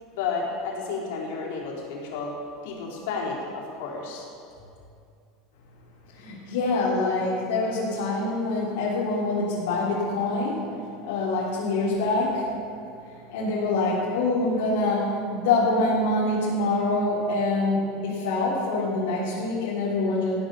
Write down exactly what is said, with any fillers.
but at the same time, you're unable to control people's panic, of course. Yeah, like there was a time when everyone wanted to buy Bitcoin, uh, like two years back, and they were like, "Oh, I'm gonna double my money tomorrow," and it fell for the next week, and everyone just